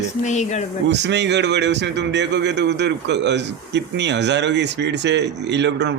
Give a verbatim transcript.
उसमें ही गड़बड़ उसमें ही गड़बड़ है। उसमें तुम देखोगे तो उधर कितनी हज़ारों की स्पीड से इलेक्ट्रॉन